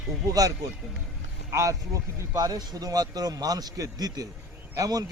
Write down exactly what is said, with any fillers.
উপকার করতেন আর প্রকৃতি পারে শুধুমাত্র মানুষকে দিতে। এমন